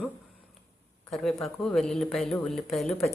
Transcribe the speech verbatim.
కరివేపాకు, వెల్లుల్లిపాయలు, ఉల్లిపాయలు, పచ్చి